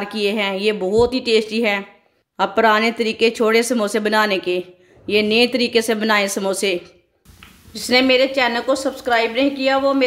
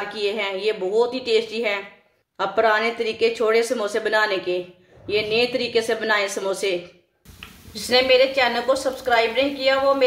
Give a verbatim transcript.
किए हैं, ये बहुत ही टेस्टी है। अब पुराने तरीके छोड़े समोसे बनाने के, ये नए तरीके से बनाए समोसे। जिसने मेरे चैनल को सब्सक्राइब नहीं किया वो